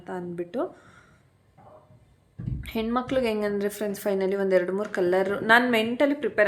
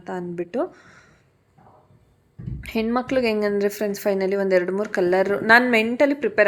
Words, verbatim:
ಅಂತ ಅಂದ್ಬಿಟ್ಟು ಹೆಣ್ಮಕ್ಳಿಗೆ ಹೆಂಗಂದರೆ ಫ್ರೆಂಡ್ಸ್ ಫೈನಲಿ ಒಂದೆರಡು ಮೂರು ಕಲರು ನಾನು ಮೆಂಟಲಿ ಪ್ರಿಪೇರ್